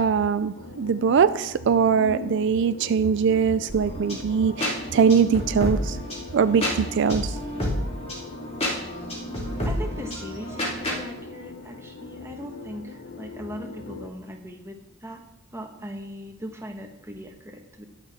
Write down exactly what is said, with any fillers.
um, the books, or they changes like maybe tiny details or big details? I think the series is pretty accurate actually. I don't think like a lot of people don't agree with that, but I do find it pretty accurate too.